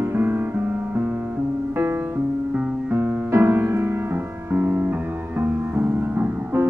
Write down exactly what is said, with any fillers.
(no speech)